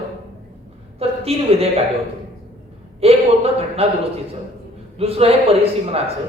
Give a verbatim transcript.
तर तीन विधेयक आले होते. एक होतं घटना दुरुस्तीचं, दुसरं आहे परिसीमनाचं